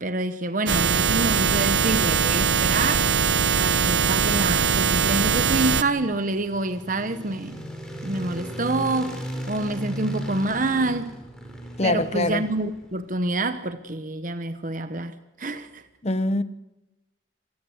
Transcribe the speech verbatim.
Pero dije, bueno, no es el momento de decirle, voy a esperar a que pase la, el cumpleaños de su hija y luego le digo, oye, ¿sabes? Me, me molestó o me sentí un poco mal. Pero Claro, pues ya claro. no hubo oportunidad porque ella me dejó de hablar. Mm.